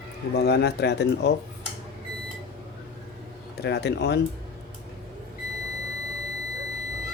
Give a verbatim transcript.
Gumagana, try natin off. Try natin on.